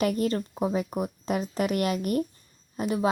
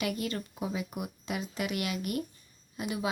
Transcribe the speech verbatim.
ಗಟ್ಟಿಯಾಗಿ ರುಬ್ಕೋಬೇಕು ತರ್ತರಿಯಾಗಿ ಅದು